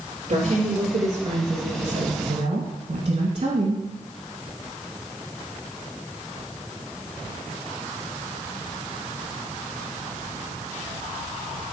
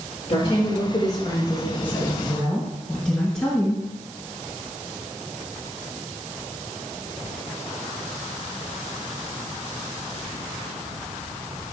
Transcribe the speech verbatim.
D'Artagnan looked at his friends as if to say, "Well, what did I tell you?"